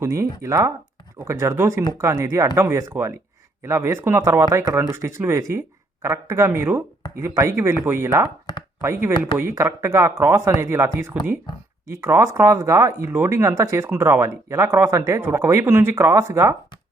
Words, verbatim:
తీసుకుని ఇలా ఒక జర్దోసి ముక్క అనేది అడ్డం వేసుకోవాలి. ఇలా వేసుకున్న తర్వాత ఇక్కడ రెండు స్టిచ్లు వేసి కరెక్ట్గా మీరు ఇది పైకి వెళ్ళిపోయి ఇలా పైకి వెళ్ళిపోయి కరెక్ట్గా క్రాస్ అనేది ఇలా తీసుకుని ఈ క్రాస్ క్రాస్గా ఈ లోడింగ్ అంతా చేసుకుంటూ రావాలి. ఎలా క్రాస్ అంటే ఒకవైపు నుంచి క్రాస్గా